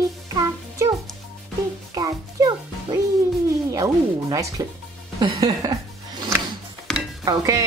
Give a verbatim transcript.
Pikachu, Pikachu. Whee. Oh, nice clip. Okay.